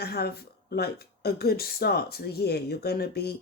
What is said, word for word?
have like a good start to the year. You're going to be